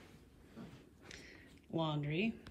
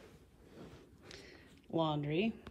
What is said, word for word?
laundry.